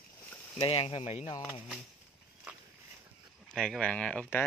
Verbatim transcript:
Đây ăn thôi Mỹ non. Đây các bạn ốc té